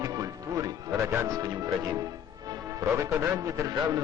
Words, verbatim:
культури Радянської України про виконання державного